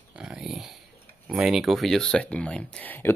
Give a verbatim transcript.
Aí, uma N que eu fiz deu certo demais. Eu